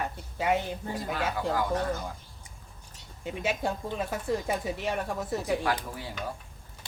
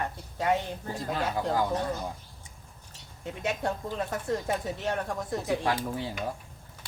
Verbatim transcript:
ติดใจมันประหยัดเครื่องปรุงเห็นประหยัดเครื่องปรุงแล้วเขาซื้อเจ้าเสือเดียวแล้วเขาบ่ซื้อเจ้าอีกปันบ่มีหยังหรอก